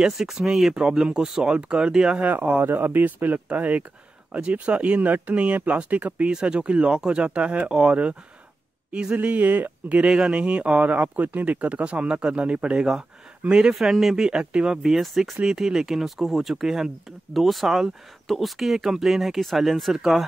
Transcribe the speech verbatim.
S six में ये problem को सॉल्व कर दिया है और अभी इस पे लगता है एक अजीब सा, ये नट नहीं है, प्लास्टिक का पीस है जो कि लॉक हो जाता है और ईजिली ये गिरेगा नहीं और आपको इतनी दिक्कत का सामना करना नहीं पड़ेगा। मेरे फ्रेंड ने भी एक्टिवा बी एस सिक्स ली थी लेकिन उसको हो चुके हैं दो साल, तो उसकी ये कंप्लेन है कि साइलेंसर का